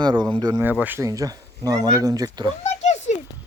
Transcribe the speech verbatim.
Oğlum dönmeye başlayınca normale dönecektir o.